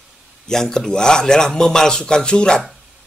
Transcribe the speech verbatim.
Yang kedua adalah memalsukan surat.